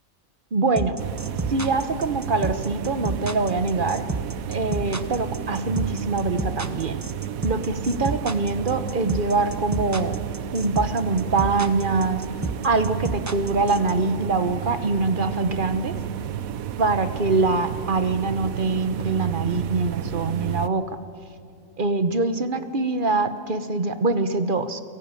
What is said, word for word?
Bueno, sí hace como calorcito, no te lo voy a negar, eh, pero hace muchísima brisa también. Lo que sí te recomiendo es llevar como un pasamontañas, algo que te cubra la nariz y la boca y unas gafas grandes para que la arena no te entre en la nariz, ni en los ojos, ni en la boca. Eh, yo hice una actividad que se llama, bueno, hice dos.